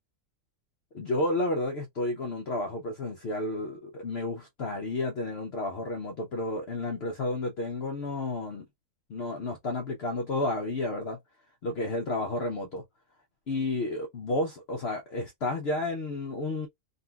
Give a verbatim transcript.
Yo la verdad que estoy con un trabajo presencial, me gustaría tener un trabajo remoto, pero en la empresa donde tengo no, no, no están aplicando todavía, ¿verdad? Lo que es el trabajo remoto. Y vos, o sea, estás ya en un